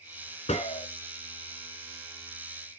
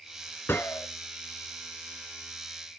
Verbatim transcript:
(no speech)